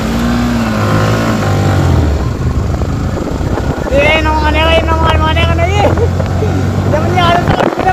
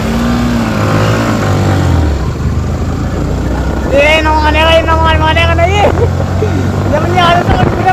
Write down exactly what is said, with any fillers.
Eh, no mga kanera, no mga kanera na yun. Hindi naman niya alam sa kanera.